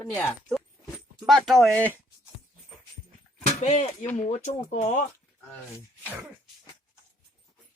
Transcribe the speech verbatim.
nè ba trời bé yêu múa trong có